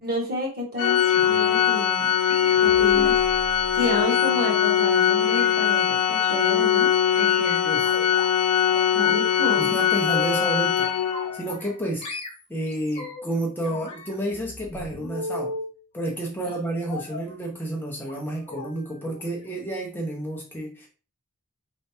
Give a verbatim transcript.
No sé qué tal, dime si qué opinas, si debemos como de pasar nombre en tarjetas factoriales, ¿no? ¿O qué? Uf. Eso Marico. estaba pensando eso ahorita, sino que pues, eh, como to- tú me dices que para ir a un asado, pero hay que explorar varias opciones de que eso nos salga más económico, porque eh, de ahí tenemos que